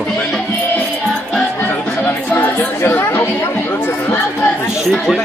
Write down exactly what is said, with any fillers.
Şey ki